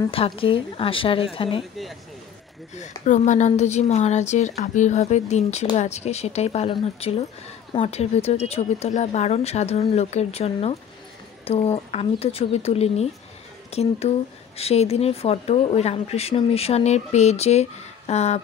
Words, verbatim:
থাকে আসার এখানে। ব্রহ্মানন্দজি মহারাজের আবির্ভাবের দিন ছিল আজকে, সেটাই পালন হচ্ছিল। মঠের ভেতরে তো ছবি তোলা বারণ সাধারণ লোকের জন্য, তো আমি তো ছবি তুলিনি, কিন্তু সেই দিনের ফটো ওই রামকৃষ্ণ মিশনের পেজে